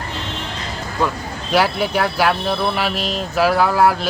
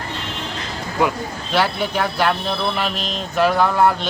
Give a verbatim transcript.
बोल त्यातल्या त्यात जामनेरहून आम्ही जळगावला